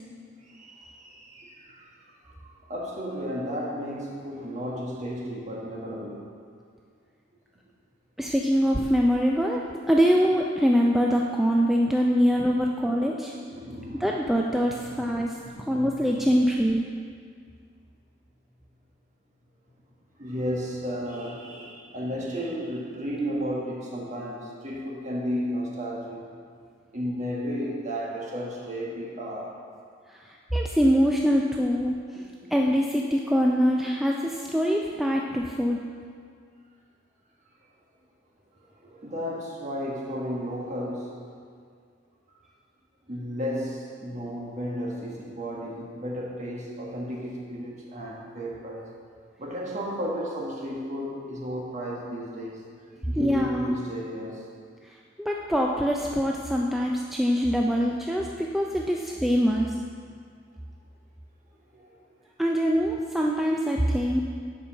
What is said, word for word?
Absolutely, and that makes food not just tasty but memorable. Speaking of memorable, uh, do you remember the corn winter near our college? That buttered spice corn was legendary. Yes, uh, and I still uh, dream about it sometimes. Street food can be nostalgic in a way that restaurants rarely are. It's emotional too. Every city corner has a story tied to food. That's why exploring locals, less known vendors is rewarding. Better taste, authentic experience, and fair price. But let's not forget some street food is overpriced these days in Yeah, tourist areas. but popular spots sometimes change double just because it is famous. And you know, sometimes I think